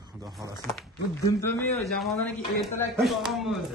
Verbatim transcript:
Xudo xolasi. Bu dumpa-mi yo, jamoadan keyin ertalab olganmi o'zi?